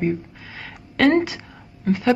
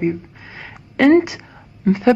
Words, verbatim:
انت مثبت